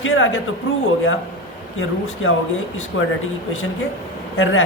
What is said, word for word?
फिर आगे तो प्रूव हो गया कि रूट्स क्या हो गए इस क्वाड्रेटिक इक्वेशन के